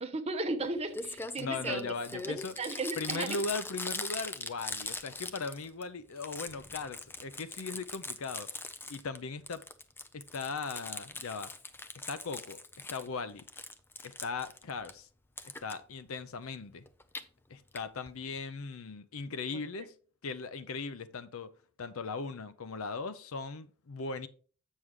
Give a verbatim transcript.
Entonces, Disgusting. No, no, ya va. Yo pienso, primer lugar, primer lugar, Wall-E. O sea, es que para mí Wall-E, o bueno, Cars, es que sí es complicado. Y también está, está, ya va. Está Coco, está Wall-E, está Cars, está Intensamente, está también Increíbles, que la, Increíbles, tanto, tanto la una como la dos son buenísimas.